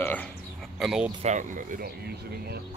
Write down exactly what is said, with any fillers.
uh, an old fountain that they don't use anymore.